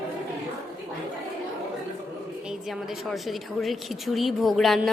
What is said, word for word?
এই যে আমাদের সরস্বতী ঠাকুরের খিচুড়ি ভোগ রান্না